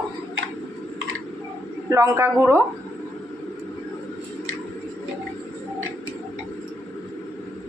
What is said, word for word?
লঙ্কা গুঁড়ো,